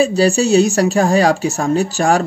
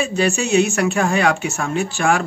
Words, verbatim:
जैसे यही संख्या है आपके सामने चार